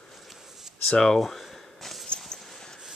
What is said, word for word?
So